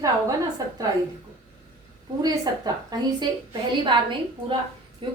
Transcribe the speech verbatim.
सत्रह होगा ना, सत्रह, ये देखो पूरे सत्रह, कहीं से पहली बार में पूरा